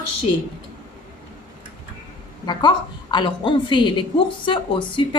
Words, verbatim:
marché. D'accord? Alors, on fait les courses au super.